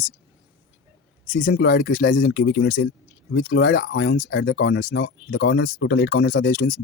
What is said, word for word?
Cesium chloride crystallizes in cubic unit cell with chloride ions at the corners. Now the corners, total eight corners are there, students.